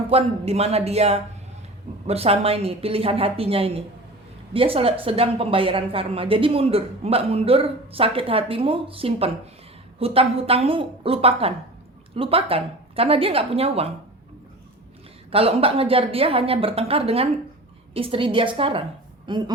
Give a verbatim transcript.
perempuan di mana dia bersama ini, pilihan hatinya ini, dia sedang pembayaran karma. Jadi mundur, Mbak mundur, sakit hatimu simpen, hutang-hutangmu lupakan, lupakan, karena dia nggak punya uang. Kalau Mbak ngejar dia hanya bertengkar dengan istri dia sekarang.